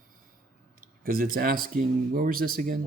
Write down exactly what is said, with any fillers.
Because it's asking, where was this again?